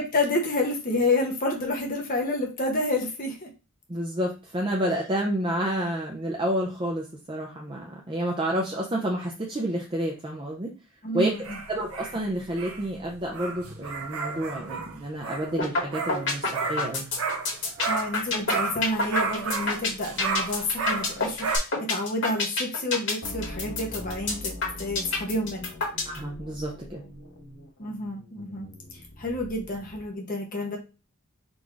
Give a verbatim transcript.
ابتدت هيلثي، هي الفرد الوحيد اللي في العيله اللي ابتدى هيلثي. بالظبط. فانا بداتها معاها من الاول خالص الصراحه، ما هي ما تعرفش اصلا فما حسيتش بالاختلاف، فاهمه قصدي؟ وهي كانت السبب اصلا اللي خلتني ابدا برضو في الموضوع، يعني ان انا ابدل الحاجات اللي مش صحيه قوي. اه انت كنت عايزاها هي برضه ان هي تبدا بالموضوع الصحي، ما تبقاش متعوده على الشيبسي والبيبسي والحاجات دي وبعدين تسحبيهم منها. اها بالظبط كده. اها اها حلو جدا، حلو جدا الكلام ده.